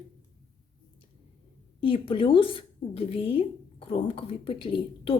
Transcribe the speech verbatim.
І плюс дві кромкові петлі. Тобто